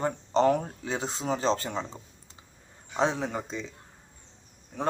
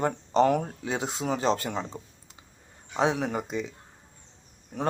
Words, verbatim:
ഇവൻ all lyrics എന്ന് പറഞ്ഞ ഓപ്ഷൻ കാണിക്കും. അതിൽ നിങ്ങൾക്ക് നിങ്ങൾ